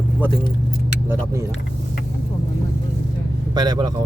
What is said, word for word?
มาถึงระดับนี้นะไปได้ปะล่ะเขา